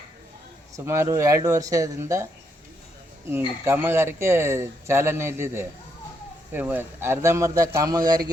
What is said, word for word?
ಸುಮಾರು ಎರಡು ವರ್ಷದಿಂದ ಕಾಮಗಾರಿಕೆ ಚಾಲನೆಯಲ್ಲಿದೆ. ಅರ್ಧಂಬರ್ಧ ಕಾಮಗಾರಿಗೆ